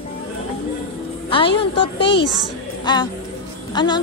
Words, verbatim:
Ah, yun, toothpaste. Ah, ano